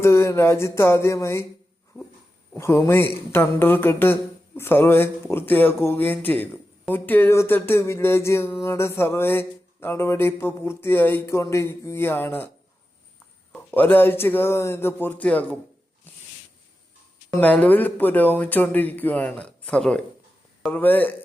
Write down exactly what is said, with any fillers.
രാജ്യത്ത് ആദ്യമായി ഭൂമി ടെൻഡർ കെട്ട് സർവേ പൂർത്തിയാക്കുകയും ചെയ്തു. നൂറ്റി എഴുപത്തെട്ട് വില്ലേജുകളുടെ സർവേ നടപടി ഇപ്പോൾ പൂർത്തിയായിക്കൊണ്ടിരിക്കുകയാണ്. ഒരാഴ്ചക്കകം ഇത് പൂർത്തിയാക്കും. നിലവിൽ പുരോഗമിച്ചുകൊണ്ടിരിക്കുകയാണ് സർവേ സർവേ